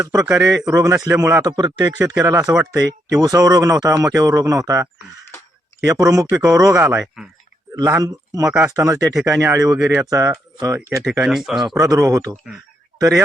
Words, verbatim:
प्रकारे रोग नसल्यामुळे आता प्रत्येक शेतकऱ्याला असं वाटतंय की ऊसावर रोग नव्हता, मक्यावर रोग नव्हता, या प्रमुख पिकावर रोग आलाय. लहान मका असताना त्या ठिकाणी आळी वगैरे याचा या ठिकाणी प्रादुर्भाव होतो. तर